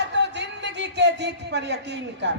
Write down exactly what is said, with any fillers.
तो जिंदगी के जीत पर यकीन कर।